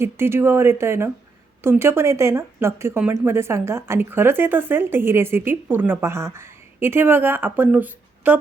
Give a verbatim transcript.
किती जीवावर येतं आहे ना, तुमच्या पण येतं आहे ना, नक्की कमेंटमध्ये सांगा. आणि खरंच येत असेल तर ही रेसिपी पूर्ण पहा. इथे बघा आपण नुसतं